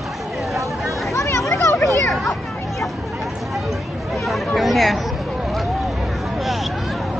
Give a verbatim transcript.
Mommy, I want to go over here. Go here.